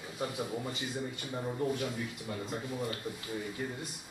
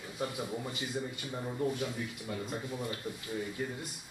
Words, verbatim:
Tabii tabii o maçı izlemek için ben orada olacağım büyük ihtimalle. Takım olarak da e, geliriz.